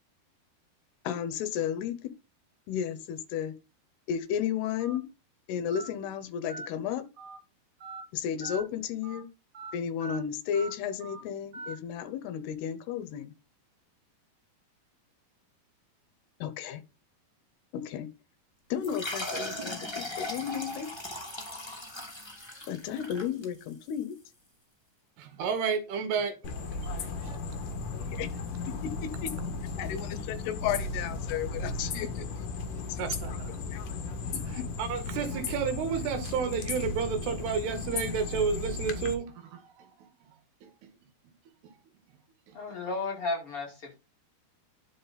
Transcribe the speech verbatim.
Um, Sister Alethea, yes, Sister. If anyone in the listening lounge would like to come up, the stage is open to you. If anyone on the stage has anything, if not, we're going to begin closing. Okay. Okay. Don't know if Pastor Lee has a picture, but I believe we're complete. All right, I'm back. Okay. I didn't want to shut your party down, sir, without you. uh, Sister Kelly, what was that song that you and the brother talked about yesterday that you was listening to? Oh, Lord have mercy.